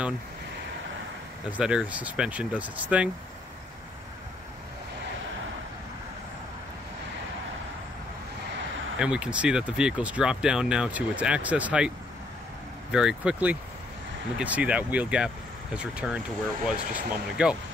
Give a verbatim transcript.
as that air suspension does its thing. And we can see that the vehicle's dropped down now to its access height very quickly. We can see that wheel gap has returned to where it was just a moment ago.